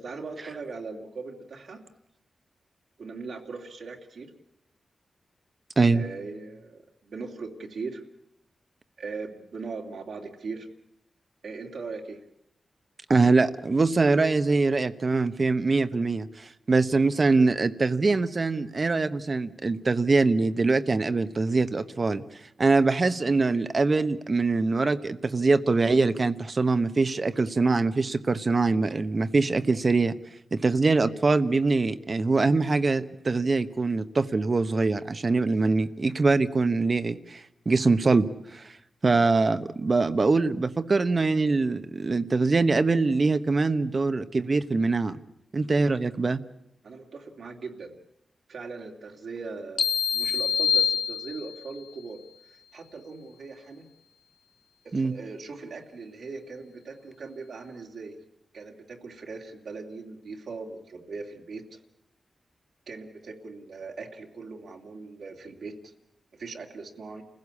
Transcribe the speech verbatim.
تعالى بقى اتفرج على المقابل بتاعها. كنا بنلعب كورة في الشارع كتير، ايوه آه، بنخرج كتير، آه، بنقعد مع بعض كتير. آه، انت رأيك ايه؟ آه لا بص، انا رايي زي رايك تماما في مية في المية. بس مثلا التغذيه، مثلا ايه رايك مثلا التغذيه اللي دلوقتي يعني قبل تغذيه الاطفال؟ انا بحس انه اللي قبل من وراء التغذيه الطبيعيه اللي كانت تحصل لهم، مفيش اكل صناعي، مفيش سكر صناعي، م- مفيش اكل سريع. التغذيه للاطفال بيبني، آه، هو اهم حاجه التغذيه يكون للطفل هو صغير، عشان يبقى لما يكبر يكون ليه جسم صلب. فبقول بفكر انه يعني ال- التغذية اللي قبل ليها كمان دور كبير في المناعة. انت ايه رأيك بقى؟ انا متفق معاك جدا. فعلا التغذية مش الأطفال بس، التغذية للأطفال والكبار. حتى الأم وهي حامل، اتف- مم. آه، شوف الأكل اللي هي كانت بتاكله كان بيبقى عامل ازاي. كانت بتاكل فراخ بلدي نظيفة متربية في البيت. كانت بتاكل آه، أكل كله معمول آه، في البيت، مفيش أكل صناعي.